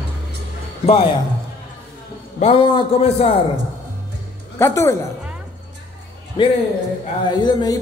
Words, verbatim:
Vaya, vamos a comenzar. Catúbela. Mire, ayúdeme ahí.